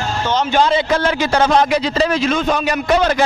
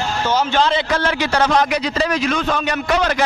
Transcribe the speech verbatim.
तो हम जा रहे हैं कलर की तरफ, आगे जितने भी जुलूस होंगे हम कवर कर